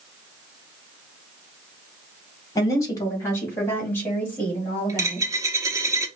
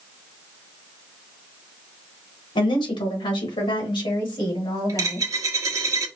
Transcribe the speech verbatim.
And then she told him how she'd forgotten Sherry's seed and all about it.